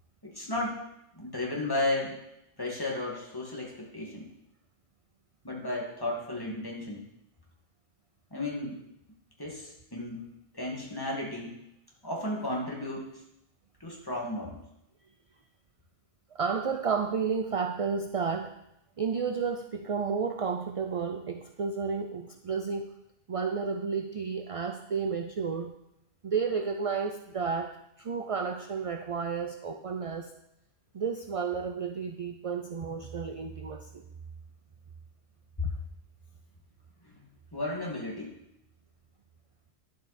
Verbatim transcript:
It's not driven by pressure or social expectation, but by thoughtful intention. I mean, this intentionality often contributes to strong bonds. Another compelling factor is that individuals become more comfortable expressing, expressing vulnerability as they mature. They recognize that true connection requires openness. This vulnerability deepens emotional intimacy. Vulnerability